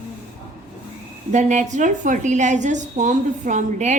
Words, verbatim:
The natural fertilizers formed from dead